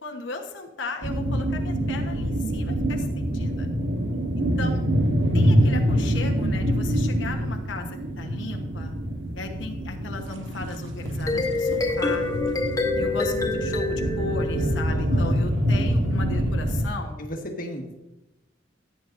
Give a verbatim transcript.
Quando eu sentar, eu vou colocar minhas pernas ali em cima e ficar estendida. Então, tem aquele aconchego, né, de você chegar numa casa que tá limpa, e aí tem aquelas almofadas organizadas no sofá. E eu gosto muito de jogo de cores, sabe? Então, eu tenho uma decoração. E você tem